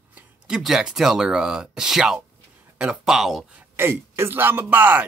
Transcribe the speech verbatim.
Give Jax Teller a, a shout and a follow. Hey, Islamabad.